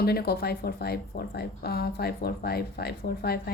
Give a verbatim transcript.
continue ko five four five four five uh, five four five five four five